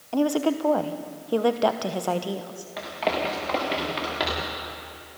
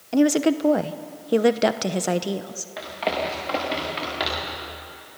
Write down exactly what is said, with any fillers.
And he was a good boy. He lived up to his ideals.